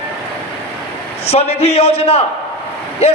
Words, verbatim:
Svanidhi Yojana